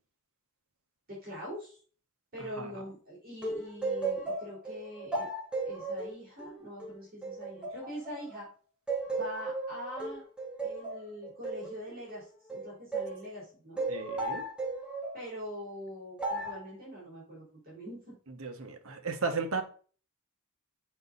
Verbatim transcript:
de Klaus, pero Ajá. no, y, y- y creo que esa hija, no me acuerdo si es esa hija, creo que esa hija va a el colegio de Legacy, es la que sale en Legacy, ¿no? Sí. Pero puntualmente no, no me acuerdo cómo termina. Dios mío. Estás en ta-